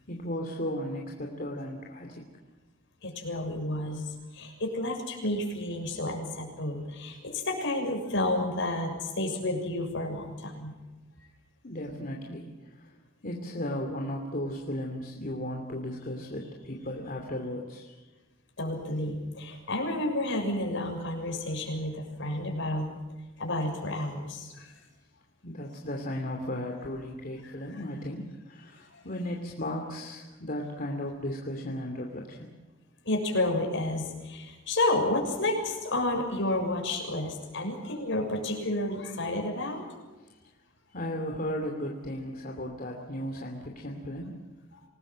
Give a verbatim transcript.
It was so unexpected and tragic. It really was. It left me feeling so unsettled. It's the kind of film that stays with you for a long time. Definitely. It's uh, one of those films you want to discuss with people afterwards. Totally. I remember having a long conversation with a friend about about it for hours. That's the sign of a truly great film, I think, when it sparks that kind of discussion and reflection. It really is. So, what's next on your watch list? Anything you're particularly excited about? I've heard good things about that new science fiction film.